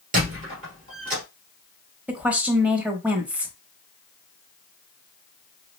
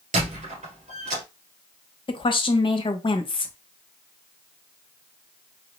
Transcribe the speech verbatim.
The question made her wince.